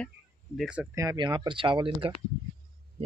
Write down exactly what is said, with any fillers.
देख सकते हैं आप यहाँ पर चावल इनका